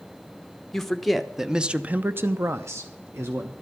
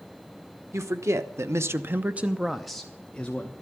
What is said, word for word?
You forget that Mister Pemberton Bryce is what